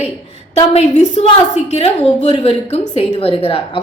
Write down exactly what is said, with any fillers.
தம்மை விசுவாசிக்கிற ஒவ்வொருவருக்கும் செய்து வருகிறார்.